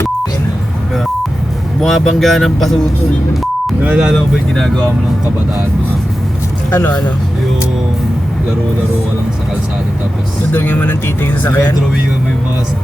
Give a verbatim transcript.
Bumabangga ng pasuto. Naalala ko ba yung ginagawa mo ng kabataan mo? Ano, ano? Yung laro-laro ka lang sa kalsada tapos... Madungin mo ng titing sa sakyan? Drawing mo yung mga